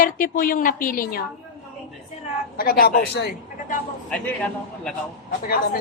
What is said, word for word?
thirty po yung napili nyo. Taga Davao siya eh. Taga Davao. Ay, ano, Lanao.